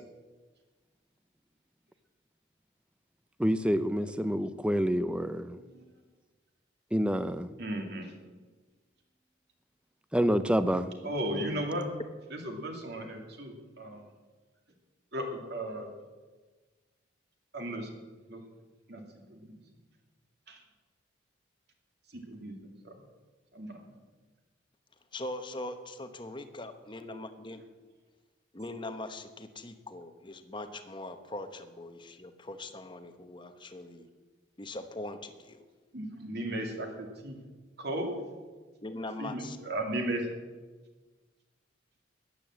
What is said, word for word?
Uhisi umesema ukweli or ina mm-hmm. I don't know, Chaba. Oh, you know what? There's a list on here too. Um, uh, I'm listening. Look, not secret reason. Secret reason. Sorry, I'm not. So, so, so to recap, Nina, Nina Masikitiko is much more approachable if you approach someone who actually disappointed you. Nime Sakitiko? Nina Mas. Nime.